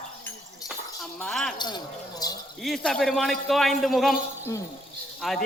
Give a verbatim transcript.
அம்மா ஈச பெருமானுக்கோ ஐந்து முகம்.